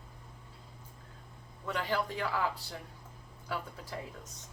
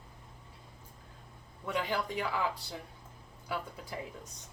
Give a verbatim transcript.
with a healthier option of the potatoes.